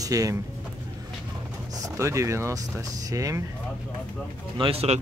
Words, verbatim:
семь. сто девяносто семь. ноль сорок.